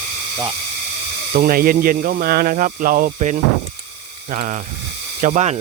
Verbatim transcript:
ก็ตรงไหนเย็นๆก็มานะครับเราเป็นอ่าชาวบ้าน